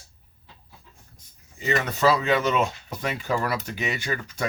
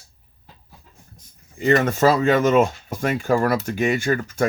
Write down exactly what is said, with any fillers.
Here in the front, we got a little thing covering up the gauge here to protect